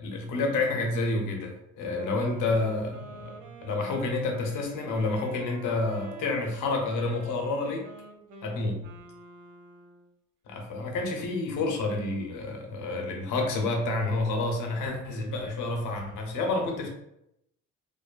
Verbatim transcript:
ال الكلية بتاعتنا كانت زيه كده، آآ لو أنت لمحوك إن أنت بتستسلم أو لمحوك إن أنت بتعمل حركة غير مقررة ليك، هتموت. ع فما كانش في فرصة لل للهجص بقى بتاع إن هو خلاص أنا هانزل بقى شوية أرفّه عن نفسي، ياما أنا كنت في